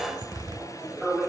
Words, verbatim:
(no speech)